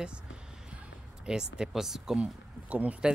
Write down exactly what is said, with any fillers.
Este, pues como, como ustedes